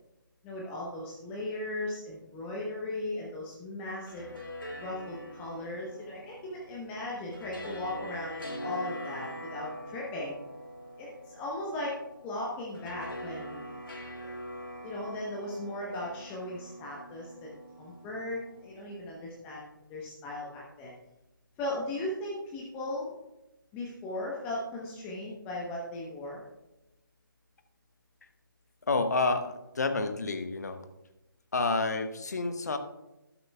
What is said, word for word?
You know, with all those layers, embroidery, and those massive ruffled colors. You know, I can't even imagine trying to walk around in all of that without tripping. It's almost like clocking back when, you know, then there was more about showing status than comfort. I don't even understand their style back then. Well, do you think people before felt constrained by what they wore? Oh, uh, definitely, you know. I've seen some.